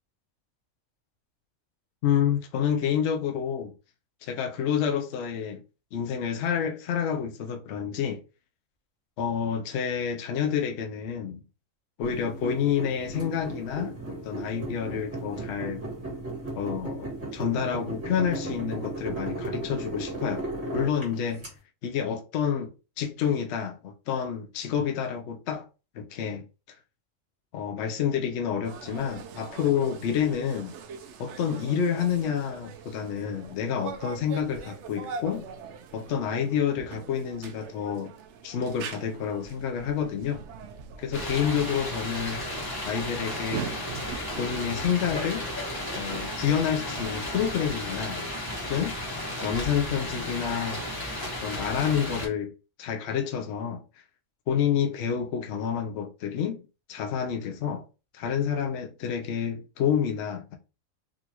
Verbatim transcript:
음, 저는 개인적으로 제가 근로자로서의 인생을 살, 살아가고 있어서 그런지, 어, 제 자녀들에게는 오히려 본인의 생각이나 어떤 아이디어를 더 잘, 어, 전달하고 표현할 수 있는 것들을 많이 가르쳐 주고 싶어요. 물론 이제 이게 어떤 직종이다, 어떤 직업이다라고 딱 이렇게 어, 말씀드리기는 어렵지만 앞으로 미래는 어떤 일을 하느냐보다는 내가 어떤 생각을 갖고 있고 어떤 아이디어를 갖고 있는지가 더 주목을 받을 거라고 생각을 하거든요. 그래서 개인적으로 저는 아이들에게 본인의 생각을 어, 구현할 수 있는 프로그램이나 또는 영상 편집이나 어떤 말하는 거를 잘 가르쳐서 본인이 배우고 경험한 것들이 자산이 돼서 다른 사람들에게 도움이나